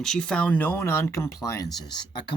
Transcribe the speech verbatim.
She found no non-compliances. A